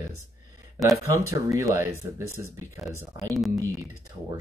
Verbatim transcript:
is. And I've come to realize that this is because I need to worship